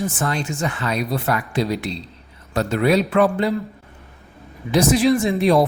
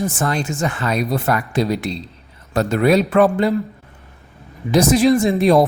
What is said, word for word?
site is a hive of activity, but the real problem? Decisions in the